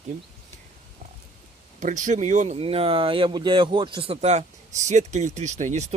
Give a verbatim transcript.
Причым ён, я, для яго частота сеткі электрычнай не сто